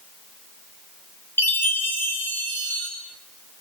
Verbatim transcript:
(no speech)